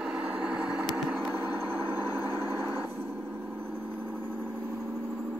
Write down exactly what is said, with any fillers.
(no speech)